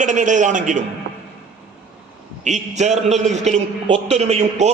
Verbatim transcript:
ാണെങ്കിലും ഈ ചേർന്ന് നിൽക്കലും ഒത്തൊരുമയും